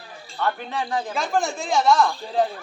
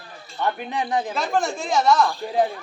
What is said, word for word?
அப்படின்னா என்ன கர்ப்பனை தெரியாதா? தெரியாது.